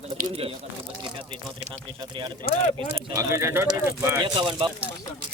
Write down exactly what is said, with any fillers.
એકાવન બાવન